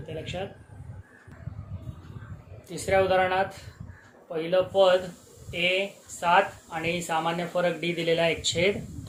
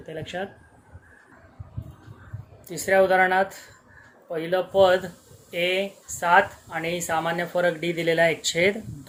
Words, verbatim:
ते लक्षात. तिसऱ्या उदाहरणात पहिलं पद ए सात आणि सामान्य फरक डी दिलेला आहे, छेद